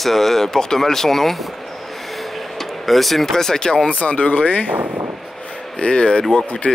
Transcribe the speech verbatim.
Ça porte mal son nom. Euh, c'est une presse à quarante-cinq degrés et elle doit coûter